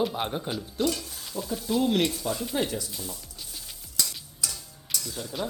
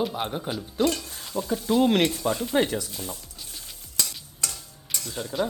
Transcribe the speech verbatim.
బాగా కలుపుతూ ఒక టూ మినిట్స్ పాటు ఫ్రై చేసుకున్నాం. చూసారు కదా,